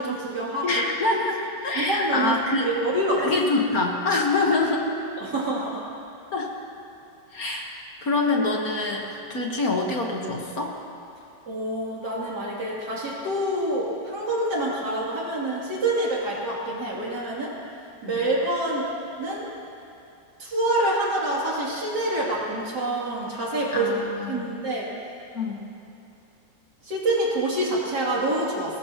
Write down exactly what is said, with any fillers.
구경하고 아, 그, 여유롭 그게 좋다. 그러면 너는 둘 중에 어디가 더 좋았어? 어, 나는 만약에 다시 또 한 군데만 가라고 하면은 시드니를 갈 것 같긴 해. 왜냐면은 멜번은 투어를 하다가 사실 시내를 막 엄청 자세히 보지 못했는데 음. 시드니 도시 자체가 너무 좋았어.